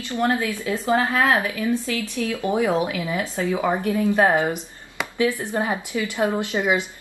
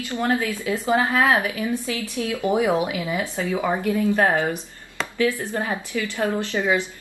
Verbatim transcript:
Each one of these is going to have M C T oil in it, so you are getting those. This is going to have two total sugars.